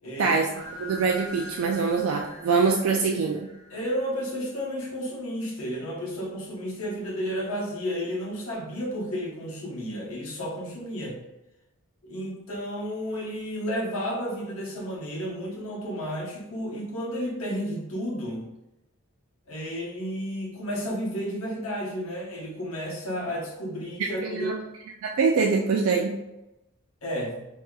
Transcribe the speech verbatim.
Tá, do Brad Pitt, mas vamos lá. Vamos prosseguindo. Ele era uma pessoa extremamente consumista. Ele era uma pessoa consumista e a vida dele era vazia. Ele não sabia por que ele consumia, ele só consumia. Então ele levava a vida dessa maneira, muito no automático, e quando ele perde tudo, ele começa a viver de verdade, né? Ele começa a descobrir que a Ele vida não queria perder depois daí. é.